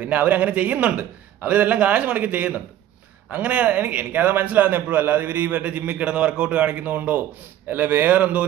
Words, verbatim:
പിന്നെ അവരങ്ങനെ ചെയ്യുന്നുണ്ട്, അവരിതെല്ലാം കാശ് മുടക്കി ചെയ്യുന്നുണ്ട്. അങ്ങനെ എനിക്ക് എനിക്കത് മനസ്സിലാകുന്ന എപ്പോഴും. അല്ലാതെ ഇവർ ഇവരുടെ ജിമ്മിൽ കിടന്ന് വർക്കൗട്ട് കാണിക്കുന്നതുകൊണ്ടോ അല്ലെ വേറെന്തോ